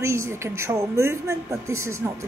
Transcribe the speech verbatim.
Easy to control movement, but this is not the